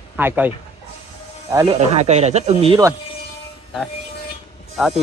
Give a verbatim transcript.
hai cây. Đấy, lựa được hai cây này rất ưng ý luôn. Đấy. Đó, thì